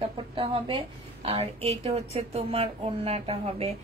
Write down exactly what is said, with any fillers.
কাপড়টা হবে আর এইটা হচ্ছে তোমার ওড়নাটা হবে।